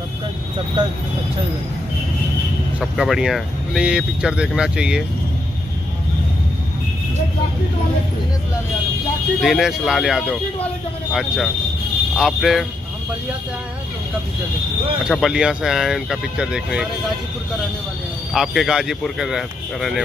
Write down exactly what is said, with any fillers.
सबका सबका अच्छा ही है, सबका बढ़िया है। नहीं, ये पिक्चर देखना चाहिए। दिनेश लाल यादव, अच्छा आपने हम बलिया से आए हैं तो उनका पिक्चर देखने। अच्छा, बलिया से आए हैं उनका पिक्चर देखने। गाजीपुर का रहने वाले हैं। आपके गाजीपुर के रहने